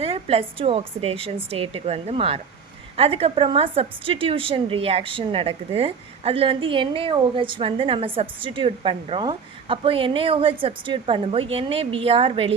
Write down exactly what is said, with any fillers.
Plus two oxidation ஸ்டேட்டுக்கு வந்து மாறும். அதுக்கப்புறமா சப்ஸ்டிடியூஷன் ரியாக்ஷன் நடக்குது. அதில் வந்து என் ஏ ஓ ஹெச் வந்து நம்ம சப்ஸ்டிடியூட் பண்ணுறோம். அப்போது என் ஏ ஓ ஹெச் சப்ஸ்டிடியூட் பண்ணும்போது என் ஏ பி ஆர் வெளியே